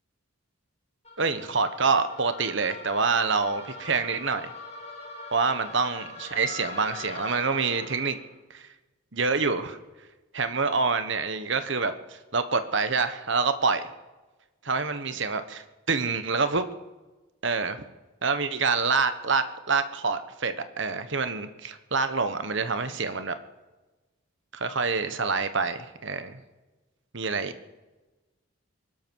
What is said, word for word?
เอ้ยคอร์ดก็ปกติเลยแต่ว่าเราพลิกแพลงนิดหน่อยเพราะว่ามันต้องใช้เสียงบางเสียงแล้วมันก็มีเทคนิคเยอะอยู่ Hammer on เนี่ยอย่างนี้ก็คือแบบเรากดไปใช่ไหมแล้วเราก็ปล่อยทำให้มันมีเสียงแบบตึงแล้วก็ปุ๊บเออแล้วก็มีการลากลากลากคอร์ดเฟดอ่ะเออที่มันลากลงอ่ะมันจะทำให้เสียงมันแบบค่อยๆสไลด์ไปเออมีอะไรอีก